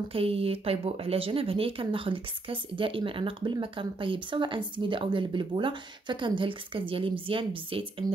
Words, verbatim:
كيطيبوا على جنب. هنايا كناخذ الكسكاس دائما انا قبل ما كنطيب سواء السميده او البلبوله فكندهن الكسكاس ديالي مزيان بالزيت